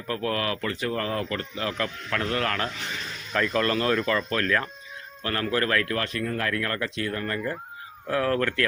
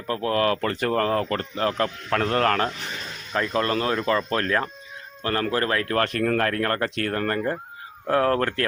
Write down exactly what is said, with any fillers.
ഇപ്പോൾ പൊളിച്ച് കൊടുത്ത് ഒക്കെ പണിതതാണ്. കൈക്കൊള്ളൊന്നും ഒരു കുഴപ്പമില്ല. അപ്പോൾ നമുക്കൊരു വൈറ്റ് വാഷിങ്ങും കാര്യങ്ങളൊക്കെ ചെയ്തിട്ടുണ്ടെങ്കിൽ വൃത്തിയാവും.